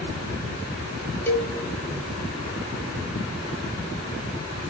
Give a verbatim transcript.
(no speech)